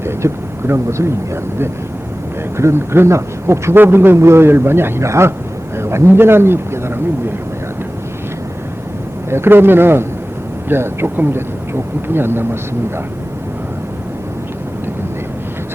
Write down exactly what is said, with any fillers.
즉 그런 것을 의미하는데, 그런 그러나 꼭 죽어버린 것이 무효열반이 아니라 완전한 이 깨달음이 무효열반이 아니다. 그러면은 이제 조금 이제 조금뿐이 안 남았습니다.